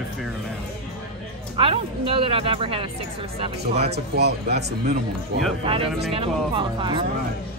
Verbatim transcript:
A fair amount. I don't know that I've ever had a six or seven. So card. that's a qual. That's the minimum qualifier. Yep, that is the minimum qualifier. qualifier. Right.